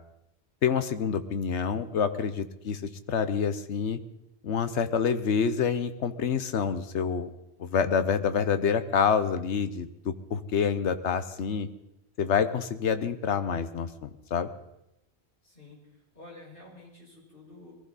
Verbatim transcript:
ter uma segunda opinião, eu acredito que isso te traria, assim, uma certa leveza e compreensão do seu o ver da ver da verdadeira causa ali, de do porquê ainda tá assim. Você vai conseguir adentrar mais no assunto, sabe. Sim. Olha, realmente isso tudo